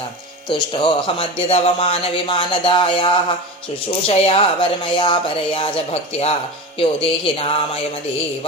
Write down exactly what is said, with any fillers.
തുഷ്ടോഹമദ്യുതവമാനവിമാനദായാः ശുശ്രൂഷയാ പരമയാ പരയാ ച ഭക്ത്യാ യോ ദേഹിനാമയമതീവ